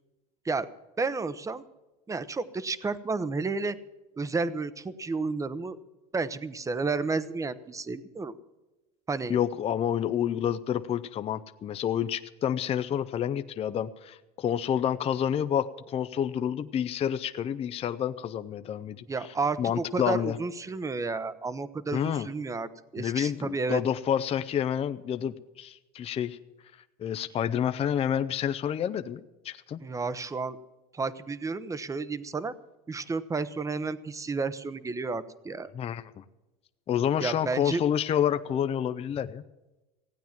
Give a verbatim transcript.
Ya, ben olsam, ya, çok da çıkartmazdım. Hele hele özel, böyle, çok iyi oyunlarımı bence bilgisayara vermezdim yani kimseye. Bilmiyorum. Hani Yok ama oyunu, o uyguladıkları politika mantıklı. Mesela oyun çıktıktan bir sene sonra falan getiriyor adam. Konsoldan kazanıyor. Baktı konsol duruldu. Bilgisayara çıkarıyor. Bilgisayardan kazanmaya devam ediyor. ya, artık o Mantıklı kadar hamle. uzun sürmüyor ya. Ama o kadar uzun Hı. sürmüyor artık. Ne Eskisi tabii bileyim God evet. of War sanki hemen ya da bir şey e, Spider-Man falan hemen bir sene sonra gelmedi mi? Çıktı. Ya, şu an takip ediyorum da şöyle diyeyim sana, üç dört ay sonra hemen P C versiyonu geliyor artık ya. Hı. O zaman şu Ya, an bence konsolu şey olarak kullanıyor olabilirler ya.